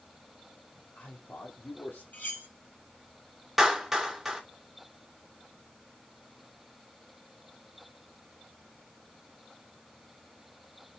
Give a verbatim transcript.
I thought you were...